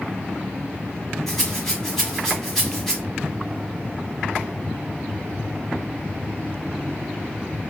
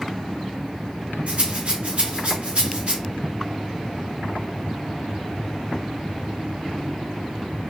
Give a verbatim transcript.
(no speech)